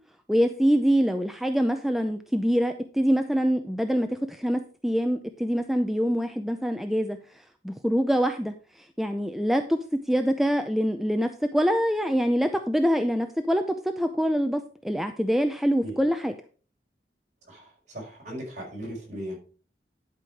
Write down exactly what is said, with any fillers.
ويا سيدي لو الحاجة مثلًا كبيرة، ابتدي مثلًا بدل ما تاخد خمس أيام، ابتدي مثلًا بيوم واحد مثلًا أجازة، بخروجة واحدة، يعني لا تبسط يدك لن لنفسك ولا يع يعني لا تقبضها إلى نفسك ولا تبسطها كل البسط، الاعتدال حلو في إمم. كل حاجة. صح، صح، عندِك حق مليون في المِيّة.